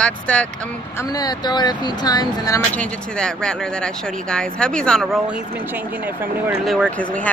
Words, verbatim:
Got stuck. I'm, I'm gonna throw it a few times and then I'm gonna change it to that Rattler that I showed you guys. Hubby's on a roll. He's been changing it from newer to lure because we have